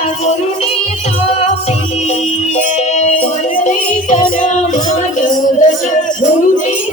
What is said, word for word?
ગુરુની